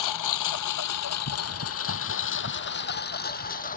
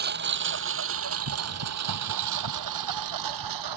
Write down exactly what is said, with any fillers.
(no speech)